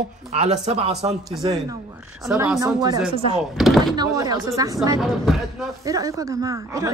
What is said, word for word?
على سبعة سنتي زين. الله ينور الله ينور يا استاذ احمد. الله ينور يا استاذ احمد. ايه رايكم يا جماعه؟ ايه